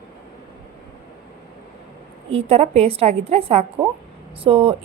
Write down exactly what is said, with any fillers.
ಈ ಥರ ಪೇಸ್ಟ್ ಆಗಿದ್ದರೆ ಸಾಕು. ಸೊ